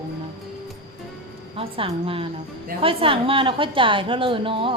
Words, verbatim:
เขาสั่งมาเนาะค่อยสั่งมาเนาะค่อยจ่ายเขาเลยเนาะ